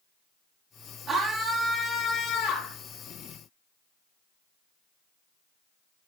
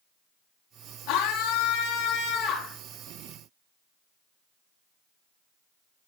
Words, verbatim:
(no speech)